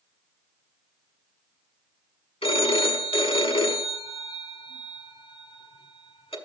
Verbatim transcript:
(no speech)